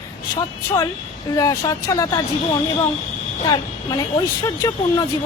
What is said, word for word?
সচ্ছল সচ্ছলতা জীবন এবং তার মানে ঐশ্বর্যপূর্ণ জীবন